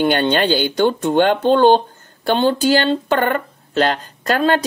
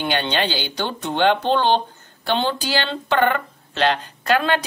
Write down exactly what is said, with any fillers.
Ingannya yaitu dua puluh. Kemudian per, lah karena di